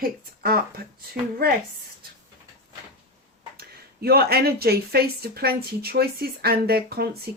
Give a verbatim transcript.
picked up to rest. Your energy, faced with plenty choices and their consequences.